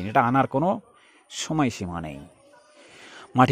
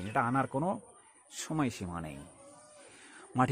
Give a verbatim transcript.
এটা আনার কোনো সময়সীমা নেই।